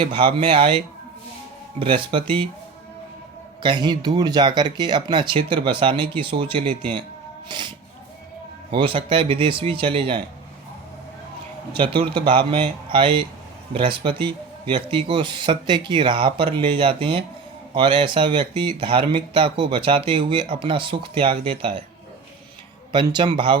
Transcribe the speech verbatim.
भाव में आए बृहस्पति कहीं दूर जाकर के अपना क्षेत्र बसाने की सोच लेते हैं। हो सकता है विदेश भी चले जाएं। चतुर्थ भाव में आए बृहस्पति व्यक्ति को सत्य की राह पर ले जाते हैं और ऐसा व्यक्ति धार्मिकता को बचाते हुए अपना सुख त्याग देता है। पंचम भाव